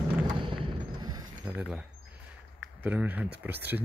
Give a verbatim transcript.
Tadyhle permanent prostřední.